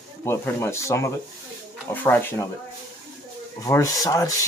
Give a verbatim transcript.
well, pretty much some of it, a fraction of it. Versace.